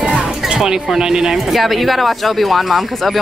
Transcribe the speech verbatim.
twenty-four ninety-nine. Yeah, but you gotta watch Obi-Wan, Mom, because Obi-Wan